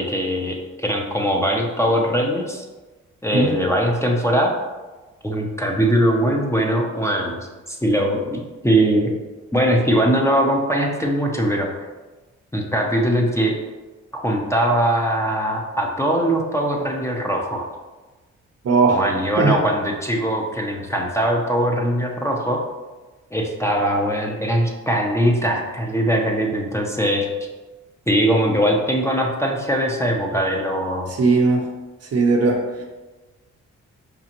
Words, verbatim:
que, que eran como varios Power Rangers eh, de varias temporadas. Un capítulo muy bueno, bueno, si lo, si- bueno, es que igual no lo acompañaste mucho, pero un capítulo que juntaba a todos los Power Rangers rojos. Oh, Bueno, y bueno, cuando chico que le encantaba el Power Ranger rojo, estaba, bueno, eran caletas, caleta, caleta. Entonces, sí, como que igual tengo nostalgia de esa época, de los... sí, no, sí, de verdad.